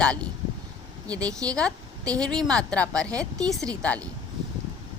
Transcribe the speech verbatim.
ताली। ये देखिएगा तेरहवीं मात्रा पर है तीसरी ताली।